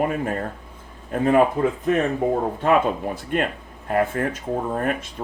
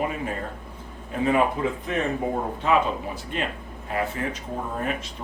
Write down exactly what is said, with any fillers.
one in there, and then I'll put a thin board over top of it once again. Half inch, quarter inch,